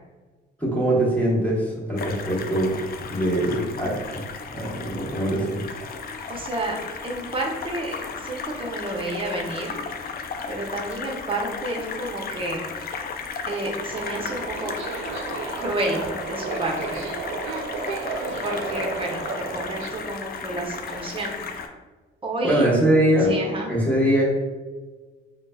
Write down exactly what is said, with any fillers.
¿Tú cómo te sientes al respecto del arte? ¿Cómo te sientes? O sea, en parte siento que me lo veía venir, pero también en parte es como que eh, se me hace un poco cruel de su parte, porque, bueno, te comento como que la situación. Bueno, Hoy, ese día, sí, ajá. ese día